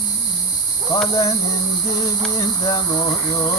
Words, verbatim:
Kalemin dibinde doğuyor.